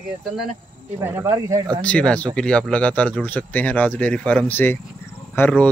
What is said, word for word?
अच्छी भैंसों के लिए आप लगातार जुड़ सकते हैं राज डेयरी फार्म से। हर रोज